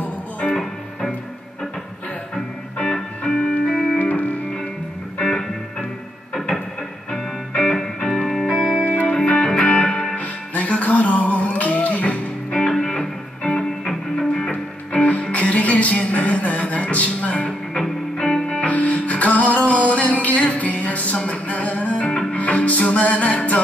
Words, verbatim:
내가 걸어온 길이 그리 길지는 않았지만 그 걸어오는 길 위에서 만난 수많았던